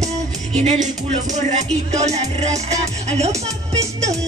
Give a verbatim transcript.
Y en el culo forradito la rata a los papitos.